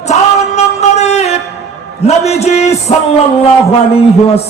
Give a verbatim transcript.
চার নম্বরে নবীজি সাল্লাল্লাহু আলাইহি ওয়াসাল্লাম